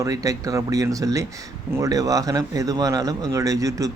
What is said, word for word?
ரீட்ராக்டர் அப்படின்னு சொல்லி உங்களுடைய வாகனம் எதுவானாலும் உங்களுடைய யூடியூப்